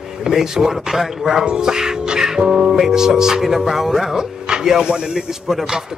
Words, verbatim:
It makes you wanna bang round. Make the shot spin around. Round. Yeah, I wanna lick this brother off the